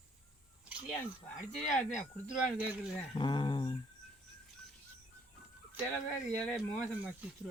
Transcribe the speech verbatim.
கொடுத்துருவான்னு கேட்குறேன். சில பேர் இலையை மோசமாக கொடுத்துருவாங்க.